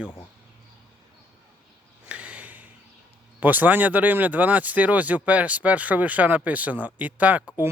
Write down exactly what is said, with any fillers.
нього. Послання до Римлян, дванадцятий розділ, з першого вірша написано: «І так, у